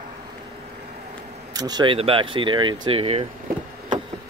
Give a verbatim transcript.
I'll show you the back seat area too here.